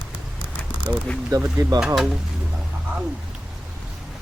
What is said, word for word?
Dapat dapat di bahaw.